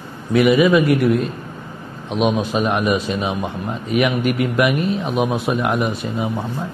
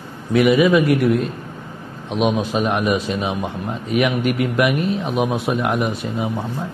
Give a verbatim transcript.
Bila dia bagi duit, Allahumma salli ala sayyidina Muhammad, yang dibimbangi Allahumma salli ala sayyidina Muhammad,